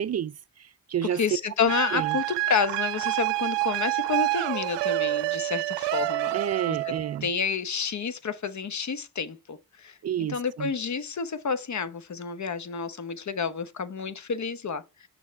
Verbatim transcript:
Feliz, que eu já Porque sei se torna a curto prazo, né, você sabe quando começa e quando termina também, de certa forma. Você É, é. tem aí "x" pra fazer em "x" tempo. Então Isso. depois disso você fala assim: "Ah, vou fazer uma viagem, nossa, muito legal, vou ficar muito feliz lá".